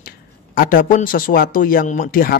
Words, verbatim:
Adapun sesuatu yang diharamkan